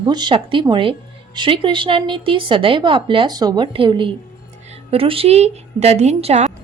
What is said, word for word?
अद्भुत शक्तीमुळे श्रीकृष्णांनी ती सदैव आपल्या सोबत ठेवली. ऋषी दधींच्या